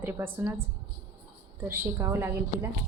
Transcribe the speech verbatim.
रात्रीपासूनच तर शिकावं लागेल तिला.